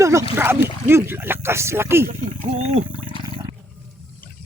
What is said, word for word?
Dalo, grabe. Yun, lakas, laki.